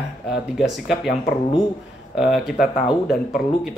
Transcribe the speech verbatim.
Uh, tiga sikap yang perlu uh, kita tahu dan perlu kita